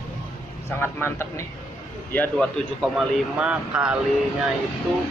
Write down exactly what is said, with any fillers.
sangat mantap nih. Dia dua puluh tujuh koma lima kalinya itu